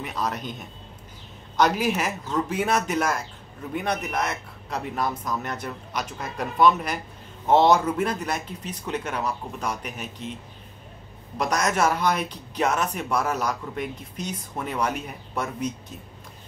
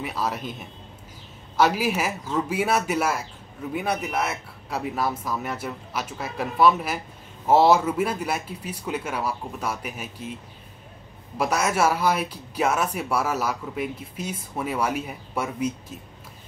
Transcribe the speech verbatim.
में आ रही हैं। अगली है रुबीना दिलैक। रुबीना दिलैक का भी नाम सामने आ, आ चुका है, कंफर्म्ड है। और रुबीना दिलैक की फ़ीस को लेकर हम आपको बताते हैं कि बताया जा रहा है कि ग्यारह से बारह लाख रुपए इनकी फ़ीस होने वाली है पर वीक की।